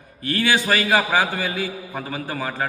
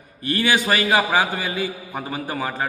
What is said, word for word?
ఈయనే స్వయంగా ప్రాంతం వెళ్ళి కొంతమందితో మాట్లాడు